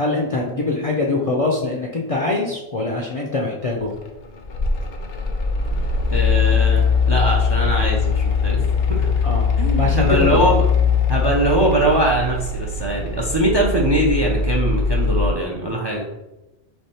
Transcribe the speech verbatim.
هل انت هتجيب الحاجة دي وخلاص لانك انت عايز ولا عشان انت محتاجه؟ آه لا، عشان انا عايز مش محتاج. اه ما عشان هبقى اللي كده. هو هبقى اللي هو بروق على نفسي بس عادي. اصل مية ألف جنيه دي يعني كام كام دولار يعني ولا حاجة.